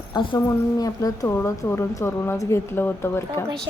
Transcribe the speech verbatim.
असं म्हणून मी आपलं थोडं चोरून चोरूनच घेतलं होतं बरं का.